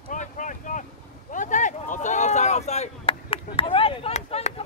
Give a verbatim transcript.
Well done. Offside, offside, offside. All right, fine, fine.